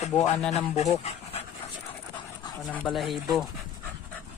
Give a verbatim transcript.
tubuan na ng buhok o ng balahibo.